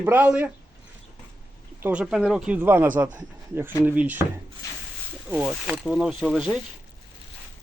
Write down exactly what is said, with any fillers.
Брали, то вже певне років два назад, якщо не більше. От, от воно все лежить.